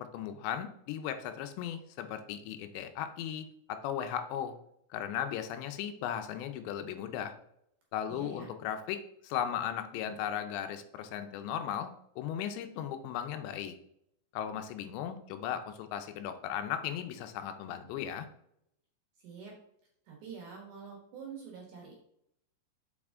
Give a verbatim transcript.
pertumbuhan di website resmi seperti I D A I atau W H O, karena biasanya sih bahasanya juga lebih mudah. Lalu Iya ya. untuk grafik, selama anak di antara garis persentil normal, umumnya sih tumbuh kembangnya baik. Kalau masih bingung, coba konsultasi ke dokter anak ini bisa sangat membantu ya. Sip. Tapi ya, walaupun sudah cari